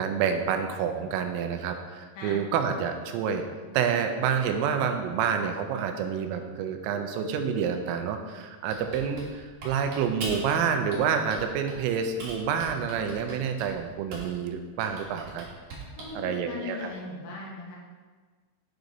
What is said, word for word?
การแบ่งปันของกันเนี่ยนะครับคือาอก็อาจจะช่วยแต่บางเห็นว่าบางหมู่บ้านเนี่ยเขาก็อาจจะมีแบบคือการ Social Media ต่างๆเนาะอาจจะเป็น ไลน์ กลุ่มหมู่บ้านหรือว่าอาจจะเป็นเพจหมู่บ้านอะไรอย่างเงี้ยไม่แน่ใจของคุณน่ะมีหรือบ้างหรือเปล่าครับอะไรอย่างเงี้ยครับ ในในหมู่บ้านนะคะ